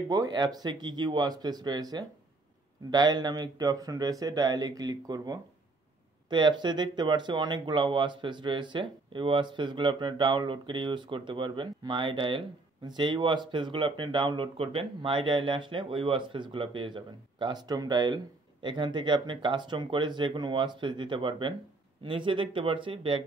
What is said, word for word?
দেখব অ্যাপসে কি কি ওয়াচ ফেস রয়েছে। ডায়াল নামে একটি অপশন রয়েছে, ডায়ালে ক্লিক করব। তো অ্যাপসে দেখতে পাচ্ছি অনেকগুলো ওয়াচ ফেস রয়েছে। এই ওয়াচ ফেসগুলো আপনি ডাউনলোড করে ইউজ করতে পারবেন। মাই ডায়াল, যেই ওয়াচ ফেসগুলো আপনি ডাউনলোড করবেন মাই ডায়ালে আসলে ওই ওয়াচ ফেসগুলো পেয়ে যাবেন। কাস্টম ডায়াল, এখান থেকে আপনি কাস্টম করে যে কোনো ওয়াচ ফেস দিতে পারবেন। নিচে দেখতে পাচ্ছি ব্যাক